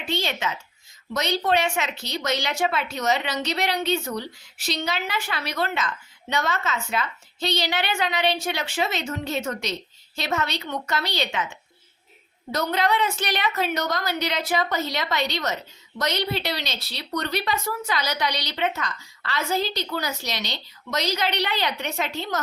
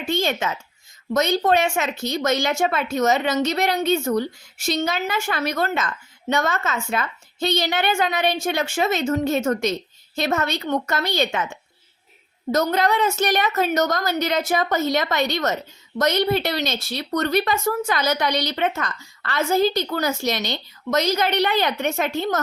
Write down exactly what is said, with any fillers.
येतात. बैलपोळ्यासारखी बैलाच्या पाठीवर रंगीबेरंगी झूल, शिंगांना शामीगोंडा, नवा कासरा हे येणाऱ्या जाणाऱ्यांचे लक्ष वेधून घेत होते. हे भाविक मुक्कामी येतात. डोंगरावर असलेल्या खंडोबा मंदिराच्या पहिल्या पायरीवर बैल भेटविण्याची पूर्वीपासून चालत आलेली प्रथा आजही टिकून असल्याने बैलगाडीला यात्रेसाठी